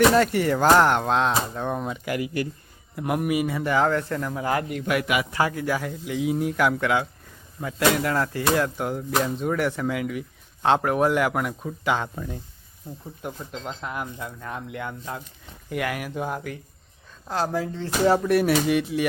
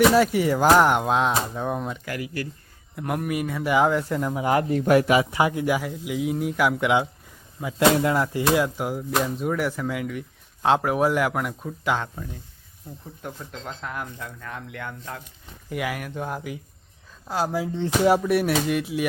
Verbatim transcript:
નાખી. વાહ વાહ દવા અમારે કારીગરી. મમ્મી ની અંદર આવે છે ને અમારા આદિભાઈ તો થાકી જાય એટલે એ નહીં કામ કરાવે. મારે ત્રણ જણાથી હે તો બેન જોડે છે માંડવી. આપણે ઓલે પણ ખૂટતા પણ હું ખૂટતો ફૂટતો પાછા આમ જાવ ને આમ લે આમ જાવ એ અહીંયા જો આવી આ માંડવી છે આપણે ને જે એટલી